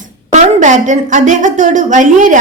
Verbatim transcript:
mount batten അദ്ദേഹത്തോട് വലിയ